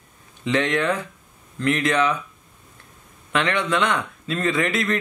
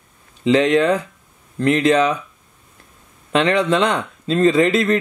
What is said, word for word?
Layer, media. ನಾನು ಹೇಳೋದ್ನಲ್ಲ ನಿಮಗೆ ready